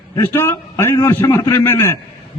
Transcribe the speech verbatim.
ಎಷ್ಟೋ ಐದು ವರ್ಷ ಮಾತ್ರ ಎಮ್ ಎಲ್ ಎ